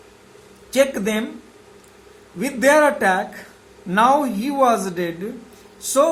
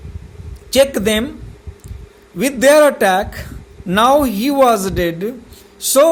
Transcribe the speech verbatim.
check them with their attack. Now he was dead. So